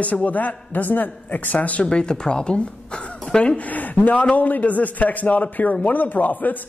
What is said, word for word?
I say, well, that doesn't that exacerbate the problem? Right? Not only does this text not appear in one of the prophets,